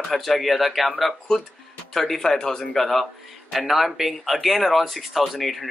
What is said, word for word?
खर्चा किया था, कैमरा खुद थर्टी फाइव थाउजेंड का था, and now I am paying again around six thousand eight hundred